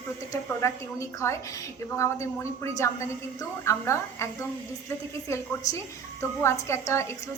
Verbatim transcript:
প্রত্যেকটা product unique হয় এবং আমাদের মণিপুরি জামদানি কিন্তু আমরা একদম ডিসপ্লে থেকে সেল করছি, তবু আজকে একটা এক্সক্লুসিভ